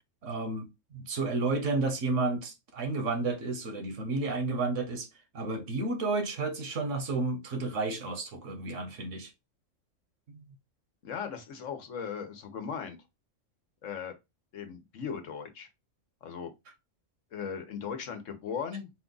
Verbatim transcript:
ähm, zu erläutern, dass jemand eingewandert ist oder die Familie eingewandert ist. Aber Bio-Deutsch hört sich schon nach so einem Dritte Reich-Ausdruck irgendwie an, finde ich. Ja, das ist auch äh, so gemeint. Äh, Eben Biodeutsch. Also äh, in Deutschland geboren,